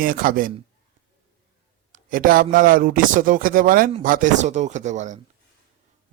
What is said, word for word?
নিয়ে খাবেন। এটা আপনারা রুটির সাথেও খেতে পারেন, ভাতের সাথেও খেতে পারেন।